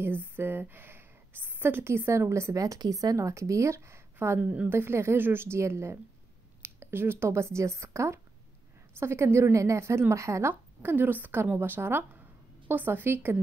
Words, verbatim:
يهز ستة الكيسان ولا سبعة الكيسان، راه كبير. فنضيف ليه غير جوج ديال جوج طوبات ديال السكر صافي. كنديروا النعناع في هذه المرحله، كنديروا السكر مباشره وصافي.